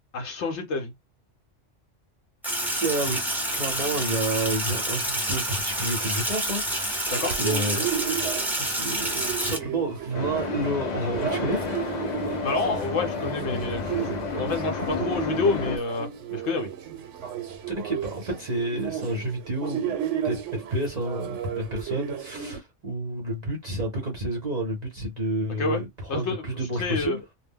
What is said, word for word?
a changé ta vie? Euh, clairement, il y a, il y a un truc particulier que je pense, hein. D'accord. Tout simplement, Valo, euh, tu connais? Alors, ouais, je connais, mais, mais en fait, moi je suis pas trop aux jeux vidéo, mais, euh, mais je connais, oui. T'inquiète pas, en fait, c'est un jeu vidéo F P S, hein, la personne, où le but, c'est un peu comme C S G O, hein, le but c'est de okay, ouais. prendre le plus de points possible.